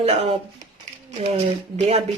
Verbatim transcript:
uh, uh, they are